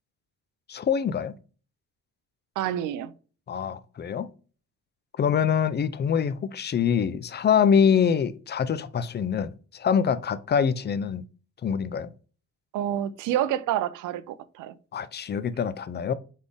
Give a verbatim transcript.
소인가요? 아니에요. 아, 그래요? 그러면은 이 동물이 혹시 사람이 자주 접할 수 있는 사람과 가까이 지내는 동물인가요? 어, 지역에 따라 다를 것 같아요. 아, 지역에 따라 달라요?